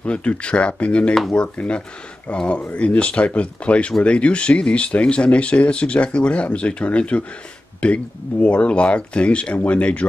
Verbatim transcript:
that do trapping, and they work in the, uh, in this type of place where they do see these things, and they say that's exactly what happens. They turn into big waterlogged things, and when they dry